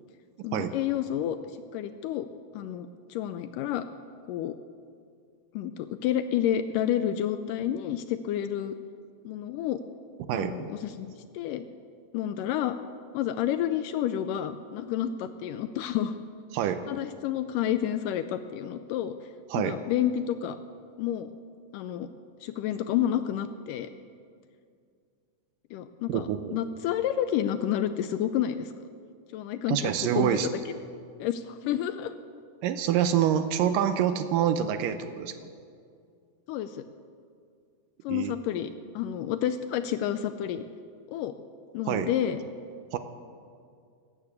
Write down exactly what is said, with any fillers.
そのはい。栄養素をしっかりと、あの、腸内から、こう、うんと、受け入れられる状態にしてくれるものを、はい。あの、おすすめして飲んだら、まずアレルギー症状がなくなったっていうのと、はい。肌質も改善されたっていうのと、なんかはい。便秘とかも、あの、宿便とかもなくなって、いや、なんか、ほうほうほう。ナッツアレルギーなくなるってすごくないですか？腸内環境を確かにすご整いですね。えただけで。えそうえ、それはその腸環境を整えただけでってことですか？そうです。そのサええ、プリ、あの、私とは違うサプリを飲はい。んで、